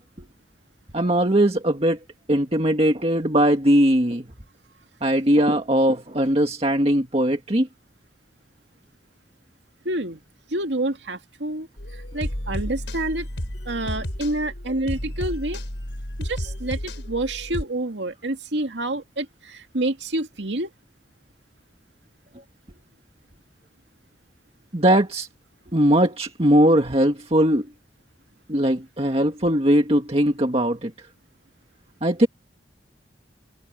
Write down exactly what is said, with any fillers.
I'm always a bit intimidated by the idea of understanding poetry. Hmm, you don't have to like understand it uh, in an analytical way. Just let it wash you over and see how it makes you feel. That's much more helpful, like a helpful way to think about it. I think